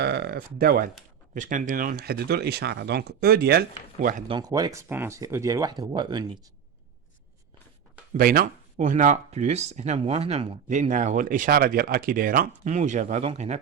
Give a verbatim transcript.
في الدوال باش كنديرو نحددو الاشاره. دونك او ديال واحد دونك هو الاكسبونونسيال، او ديال واحد هو او نيت باينه، وهنا بلس هنا موان هنا موان، لان هو الاشاره ديال ا كي دايره موجبه، دونك هنا